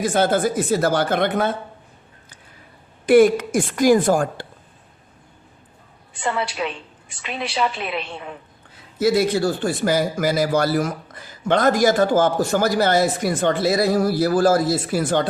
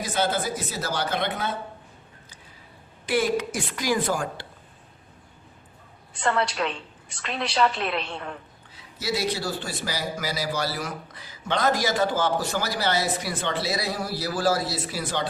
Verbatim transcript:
की सहायता से इसे दबाकर रखना। Take screenshot. समझ गई, स्क्रीनशॉट ले रही हूँ। ये देखिए दोस्तों, इसमें मैंने वॉल्यूम बढ़ा दिया था तो आपको समझ में आया, स्क्रीनशॉट ले रही हूँ ये बोला और ये स्क्रीनशॉट